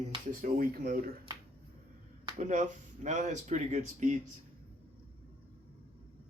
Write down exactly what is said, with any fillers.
It's just a weak motor. But no, now it has pretty good speeds.